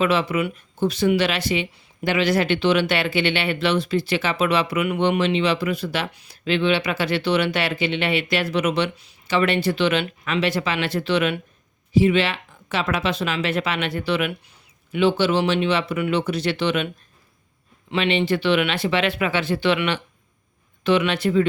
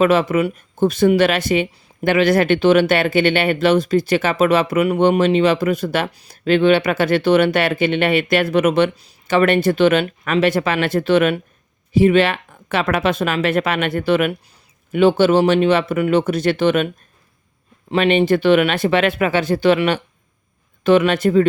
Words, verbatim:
कापड वापरून खूप सुंदर असे दरवाजासाठी तोरण तयार केलेले आहेत. ब्लाऊज पीसचे कापड वापरून व मणी वापरून सुद्धा वेगवेगळ्या प्रकारचे तोरण तयार केलेले आहेत. त्याचबरोबर कवड्यांचे तोरण, आंब्याच्या पानाचे तोरण, हिरव्या कापडापासून आंब्याच्या पानाचे तोरण, लोकर व मणी वापरून लोकरीचे तोरण, मण्यांचे तोरण, असे बऱ्याच प्रकारचे तोरण तोरणाचे व्हिडिओ